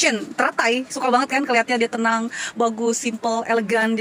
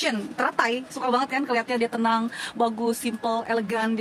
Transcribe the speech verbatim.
teratai, suka banget kan kelihatannya dia tenang, bagus, simple, elegan.